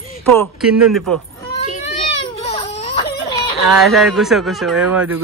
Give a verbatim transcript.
పో కింద ఉంది పో సరే కూర్చో కూర్చో ఏమో